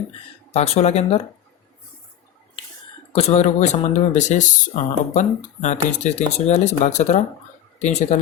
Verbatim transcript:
भाग सोलह के अंदर कुछ वर्गों के संबंध में विशेष उपबंध तीन सौ तीन सौ बयालीस, भाग सत्रह तीन सौ